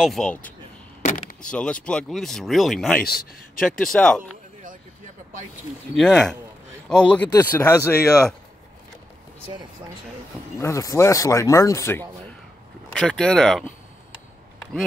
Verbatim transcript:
twelve volt. So let's plug. Ooh, this is really nice. Check this out. Yeah. Oh, look at this. It has a. Uh, is that a flashlight? It has a flashlight. Emergency. Check that out.